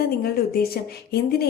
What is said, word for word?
നിങ്ങളുടെ ഉദ്ദേശം? എന്തിനാ